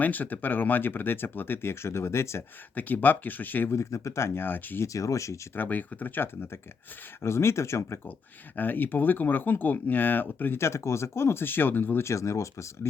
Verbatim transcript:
менше тепер громаді прийдеться платити, якщо доведеться, такі бабки, що ще й виникне питання, а чи є ці гроші, чи треба їх витрачати на таке. Розумієте, в чому прикол? І по великому рахунку, от прийняття такого закону – це ще один величезний розпис